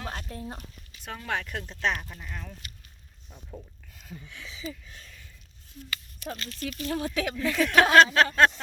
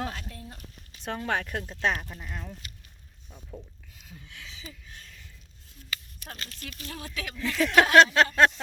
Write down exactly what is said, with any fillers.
บาทเองเนาะสองบาทครึ่งกระตาพนะเอาบ่พูดสามสิบยังบ่เต็มเลย